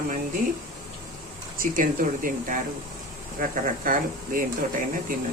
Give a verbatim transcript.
మంది చికెన్ తోడు తింటారు, రకరకాలు దేనితోటైనా తినొచ్చు.